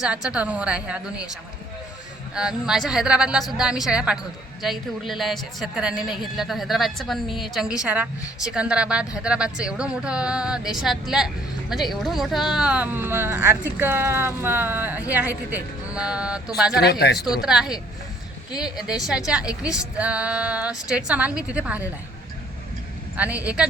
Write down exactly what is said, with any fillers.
आजचा टर्नओव्हर आहे ह्या दोन्ही याच्यामध्ये. माझ्या हैदराबादला सुद्धा आम्ही शेळ्या पाठवतो, ज्या इथे उरलेल्या आहे शेतकऱ्यांनी नाही घेतल्या. तर हैदराबादचं पण मी चंगीशारा, सिकंदराबाद, हैदराबादचं एवढं मोठं देशातल्या म्हणजे एवढं मोठं आर्थिक हे आहे तिथे तो बाजार आहे, स्तोत्र आहे की देशाच्या एकवीस स्टेटचा माल मी तिथे पाहिलेला आहे. आणि एका